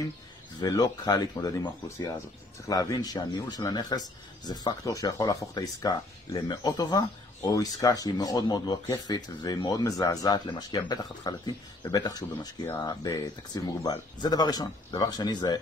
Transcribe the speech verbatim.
ולא קל להתמודד עם האוכלוסייה הזאת. צריך להבין שהניהול של הנכס זה פקטור שיכול להפוך את העסקה למאוד טובה, או עסקה שהיא מאוד מאוד לא כיפית ומאוד מזעזעת למשקיע, בטח התחלתי ובטח שהוא במשקיע בתקציב מוגבל. זה דבר ראשון. דבר שני זה